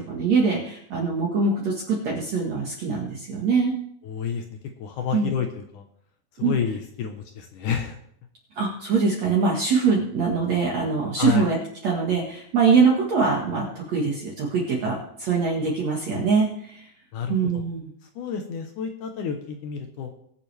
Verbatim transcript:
とかね、家であの黙々と作ったりするのは好きなんですよね。おお、いいですね。結構幅うん。広いというか、すごうん。いスキルをお持ちですね。あ、そうですかね。まあ、主婦なので、あの、主婦をはい。やってきたので、まあ、家のことは、まあ、得意ですよ。得意っていうか、それなりにできますよね。なるほど。うん。そうですね、そういったあたりを聞いてみると、